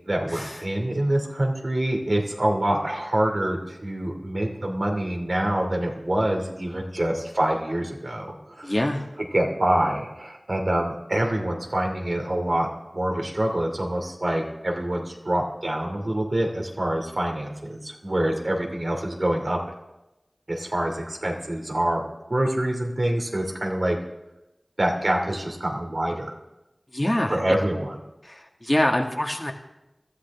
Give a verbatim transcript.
that we're in in this country, it's a lot harder to make the money now than it was even just five years ago Yeah. to get by, and, um, everyone's finding it a lot more of a struggle. It's almost like everyone's dropped down a little bit as far as finances, whereas everything else is going up as far as expenses are, groceries and things, so it's kinda like that gap has just gotten wider Yeah, for and everyone. yeah, unfortunate